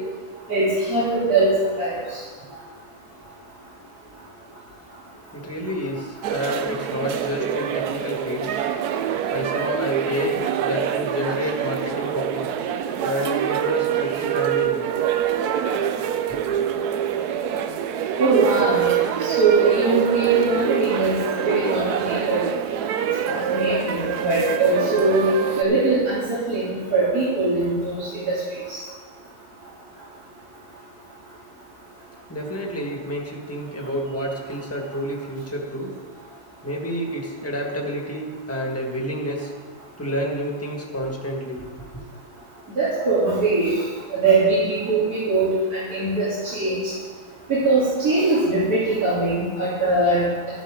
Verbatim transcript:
It's hard to tell sometimes. It really is, and it's not just in technical fields. I saw a video that could generate marketing copy, and it was pretty mind. Oh wow, so you create your emails based on people. It's fascinating, but also a little unsettling for people in those industries. Definitely, it makes you think about what skills are truly future proof. Maybe it's adaptability and a willingness to learn new things constantly. That's probably that we people people and interest change because change is definitely coming, but uh,